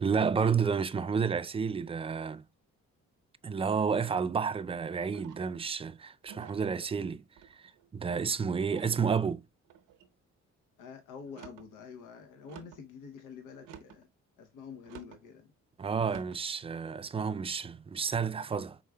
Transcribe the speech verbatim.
لا برضه ده مش محمود العسيلي ده، اللي هو واقف على البحر ب- بعيد، ده مش مش محمود العسيلي. ده اسمه ايه؟ اسمه ابو. آه هو ابو ده، ايوه هو الناس الجديده دي خلي بالك، آه، اسمائهم غريبه كده. اه مش اسمائهم مش مش سهل تحفظها.